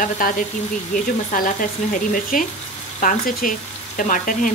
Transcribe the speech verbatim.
बता देती हूँ कि ये जो मसाला था इसमें हरी मिर्चें पाँच से छः, टमाटर हैं